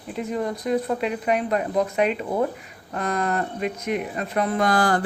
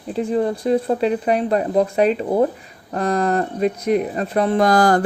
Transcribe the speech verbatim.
It is also used for purifying bauxite ore, uh, which uh, from uh,